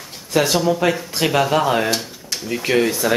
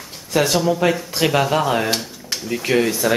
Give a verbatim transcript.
Ça va sûrement pas être très bavard, euh, vu que ça va